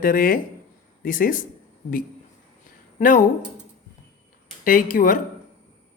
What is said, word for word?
A, this is B. Now take your